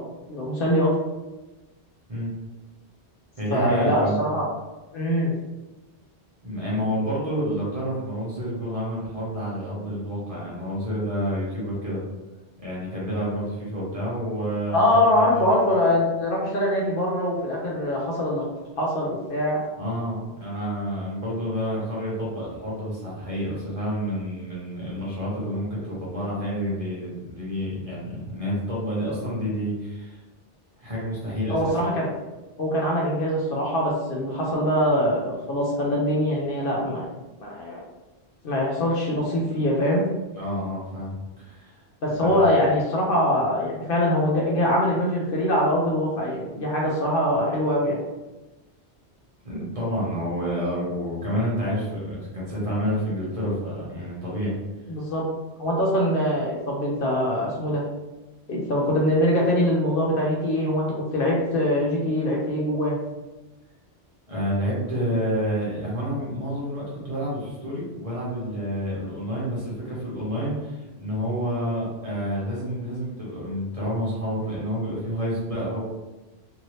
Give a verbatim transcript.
龙神流，هي دي حقيقة فلا فعلا. الصراحة. امم. ما ما هو برضه لو تعرف ان هو سيرجو عمل الحوار ده على ارض الواقع، يعني هو سيرجو ده يوتيوبر كده، يعني كان بيلعب برضه فيفا وبتاع و اه عارفه عارفه، راح اشترى نادي بره وفي الاخر حصل اللي حصل وبتاع. اه انا برضه ده حاول يطبق الحوار ده بس على الحقيقة، بس فعلا من من المشروعات اللي ممكن تطبقها على الحقيقة دي, دي, دي, دي يعني ان هي تطبق دي اصلا دي دي حاجة مستحيلة هو الصراحة اساسا. كان، هو كان عمل انجاز الصراحة، بس اللي حصل بقى خلاص خلى الدنيا ان هي لا ما ما, ما يحصلش نصيب فيها، فاهم. اه اه فاهم. بس هو آه يعني الصراحة يعني فعلا هو جا, جا عمل الماتش الفريد على أرض الواقع، يعني دي حاجة الصراحة حلوة أوي يعني. طبعا هو، وكمان انت عايش في، كان ساعتها عاملها في انجلترا ف يعني طبيعي. بالظبط. هو أنت أصلا آه، طب أنت اسمه ده، أنت لو كنا نرجع تاني للموضوع بتاع جي تي إيه، هو أنت كنت لعبت آه، جي تي إيه، لعبت إيه جواه؟ آه لعبت، آه هو انا معظم الوقت كنت بلعب الستوري وبلعب ال- الاونلاين، بس الفكره في الاونلاين ان هو آه لازم لازم تبقى تلعب مع اصحابك، لان هو بيبقى فيه هايست بقى